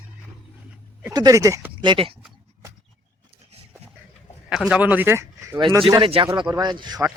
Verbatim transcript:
একটু দেরিতে লেটে এখন যাবো নদীতে। নদীতে যা করবা করবা শর্ট